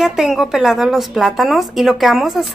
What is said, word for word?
Ya tengo pelados los plátanos y lo que vamos a hacer